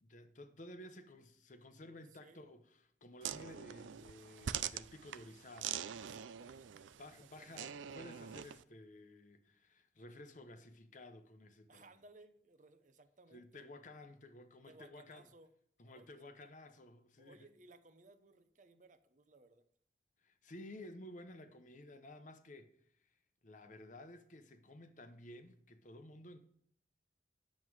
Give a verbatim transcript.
Ya, to- todavía se, con- se conserva Sí. intacto como la nieve de- de- del pico de Orizaba, ¿no? Baja, baja, puedes hacer este refresco gasificado con ese también. Ándale, re- Sí, exactamente. Tehuacán, Tehua- como el Tehuacán, Tehuacanazo, como el como dices. Tehuacanazo, sí. Oye, y la comida es muy rica ahí en Veracruz, la verdad. Sí, es muy buena la comida, nada más que la verdad es que se come tan bien que todo el mundo